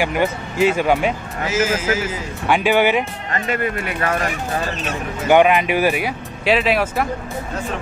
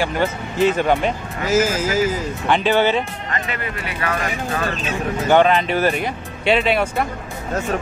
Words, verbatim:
अपने पास यही सब दाम में अंडे वगैरह अंडे भी मिलेंगे गावरान गावरान अंडे उधर है क्या क्या रेट आएगा उसका दस रुपये